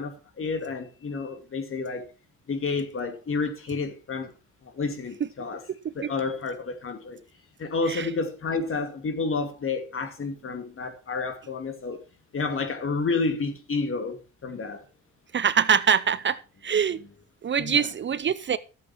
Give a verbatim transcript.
of it, and you know they say like they get like irritated from listening to us, the other part of the country, and also because paisas people love the accent from that area of Colombia, so they have like a really big ego from that. would you Yeah. s- would you think